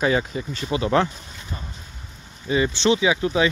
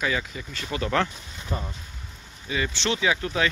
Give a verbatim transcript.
jak, jak mi się podoba. Przód jak tutaj